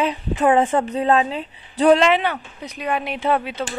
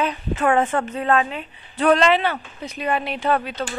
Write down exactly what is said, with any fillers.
थोड़ा सब्जी लाने, झोला है ना, पिछली बार नहीं था, अभी तो